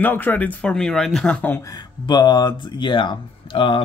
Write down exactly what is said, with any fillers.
No credit for me right now, but yeah, uh,